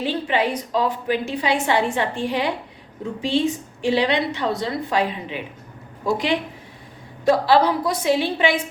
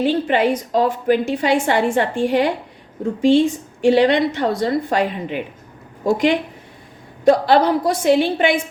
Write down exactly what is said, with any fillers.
Selling price of twenty five saris आती है rupees eleven thousand five hundred. Okay, तो अब हमको सेलिंग प्राइस